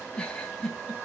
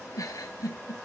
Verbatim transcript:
(no speech)